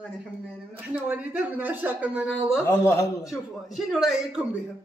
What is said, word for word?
أنا حمينة أنا وليدة من عشاق المناظر. الله الله. شوفوا شنو رأيكم بهم؟